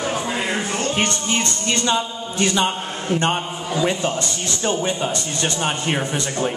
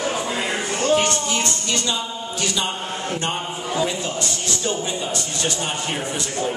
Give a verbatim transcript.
He's he's he's not he's not not with us. He's still with us. He's just not here physically.